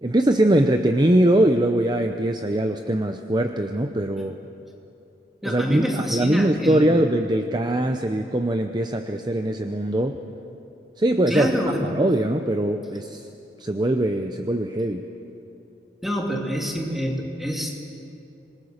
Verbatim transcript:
Empieza siendo entretenido y luego ya empieza ya los temas fuertes, ¿no? Pero, o No, sea, a mí me mi- la misma fascina historia el... de- del cáncer y cómo él empieza a crecer en ese mundo, sí, puede ser Claro, una parodia, ¿no? Pero es, se vuelve, se vuelve heavy. no, pero es, im- eh, es